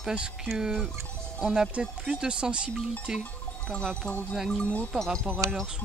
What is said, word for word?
parce qu'on a peut-être plus de sensibilité par rapport aux animaux, par rapport à leurs souffrances.